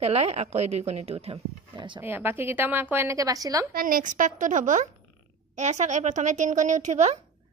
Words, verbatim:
পেলাই আকৌ এই দুই কণিটো উঠাম এয়া বাকি কিটা মই আকৌ এনেকে বাছি লম নেক্সট পাকটো হ'ব এয়া চাক এই প্ৰথমে তিন কণি উঠিব